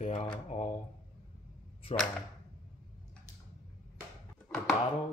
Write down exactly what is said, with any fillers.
They are all dry. The bottle